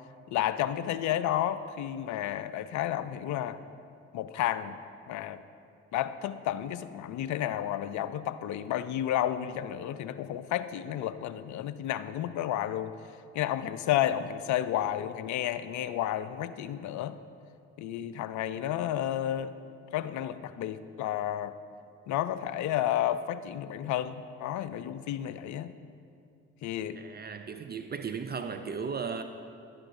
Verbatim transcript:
Là trong cái thế giới đó, khi mà đại khái là ông hiểu là một thằng mà đã thức tỉnh cái sức mạnh như thế nào, hoặc là giàu có tập luyện bao nhiêu lâu đi chăng nữa, thì nó cũng không phát triển năng lực lên được nữa, nó chỉ nằm ở cái mức đó hoài luôn. Nghĩa là ông hạng C, ông hạng C hoài luôn, hạng E, hạng E hoài, không phát triển được nữa. Thì thằng này nó uh, có được năng lực đặc biệt là nó có thể uh, phát triển được bản thân. Đó thì nội dung phim là vậy á. Thì À, kiểu phát triển phát triển bản thân là kiểu ờ,